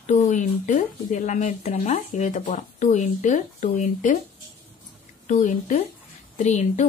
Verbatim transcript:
Two into இது எல்லாமே எடுத்து நம்ம எழுத போகிறோம். Two into two into two into three into